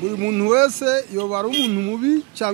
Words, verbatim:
buri muntu wese yoba ari umuntu mubi cyangwa